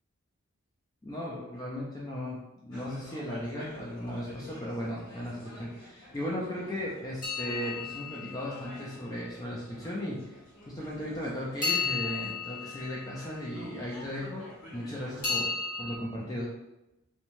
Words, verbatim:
No, realmente no no sé si en la liga alguna vez pasó, pero bueno, en la selección. Y bueno, creo que, este, pues, hemos platicado bastante sobre sobre la selección y justamente ahorita me tengo que ir, eh, tengo que salir de casa y ahí te dejo. Muchas gracias por por lo compartido.